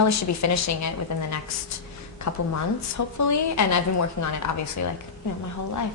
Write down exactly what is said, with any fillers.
I should be finishing it within the next couple months, hopefully, and I've been working on it obviously like, you know, my whole life.